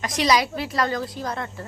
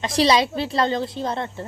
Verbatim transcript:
अशी light bit लावली कशी वार वाटतं.